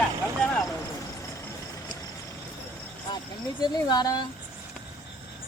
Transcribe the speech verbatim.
કેટલી વાર